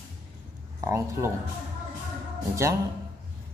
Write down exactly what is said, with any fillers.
ท้องทะลุอย่างจัง